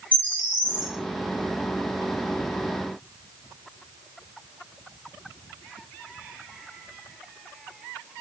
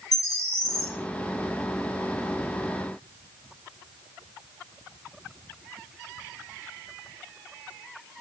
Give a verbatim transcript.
(no speech)